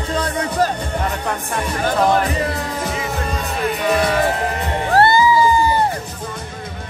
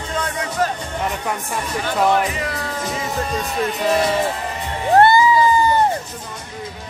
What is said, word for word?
Had a fantastic time.